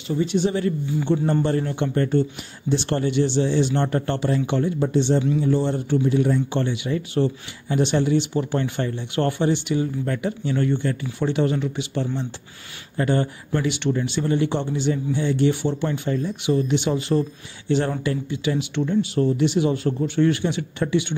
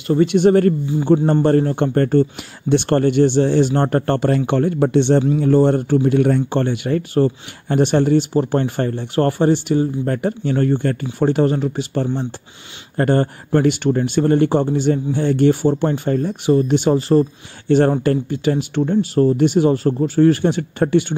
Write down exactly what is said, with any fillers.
So which is a very good number, you know, compared to this college is uh, is not a top rank college, but is a lower to middle rank college, right? So, and the salary is four point five lakhs. So offer is still better, you know, you getting forty thousand rupees per month at a twenty students. Similarly, Cognizant uh, gave four point five lakhs. So this also is around ten, ten students. So this is also good. So you can say thirty students.